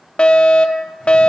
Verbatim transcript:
(no speech)